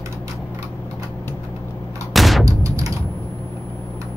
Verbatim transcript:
(no speech)